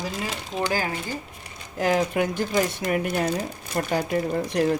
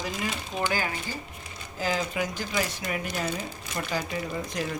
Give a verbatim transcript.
അതിന് കൂടെയാണെങ്കിൽ ഫ്രഞ്ച് ഫ്രൈസിന് വേണ്ടി ഞാൻ പൊട്ടാറ്റോ ഇതുപോലെ ചെയ്ത്